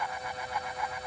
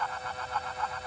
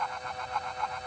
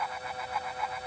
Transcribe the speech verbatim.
(no speech)